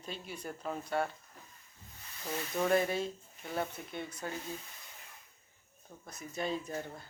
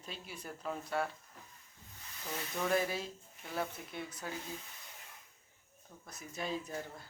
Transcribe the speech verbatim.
થઈ ગયું છે ત્રણ ચાર. તો જોડાઈ રહી કે લાપસી કેવી સડી ગઈ તો પછી જઈ જારવા.